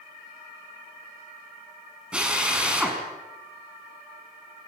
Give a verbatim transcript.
(no speech)